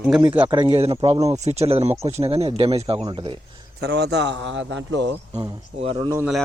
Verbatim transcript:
ఇంకా మీకు అక్కడ ఇంకేదైనా ప్రాబ్లం ఫ్యూచర్లో ఏదైనా మొక్క వచ్చినా కానీ అది డ్యామేజ్ కాకుండా ఉంటుంది. తర్వాత దాంట్లో రెండు వందల